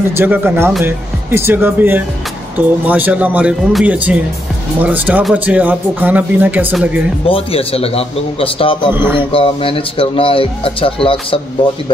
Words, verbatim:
इस जगह का नाम है, इस जगह पे है। तो माशाल्लाह हमारे रूम भी अच्छे हैं, हमारा स्टाफ अच्छे है। आपको खाना पीना कैसा लगे? बहुत ही अच्छा लगा, आप लोगों का स्टाफ, आप लोगों का मैनेज करना, एक अच्छा अखलाक, सब बहुत ही